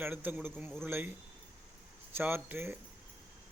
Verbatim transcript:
அழுத்தம் கொடுக்கும் உருளை, சார்ட்டு,